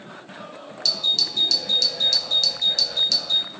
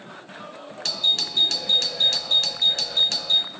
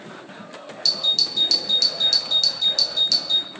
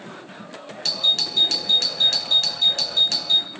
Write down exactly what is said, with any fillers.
(no speech)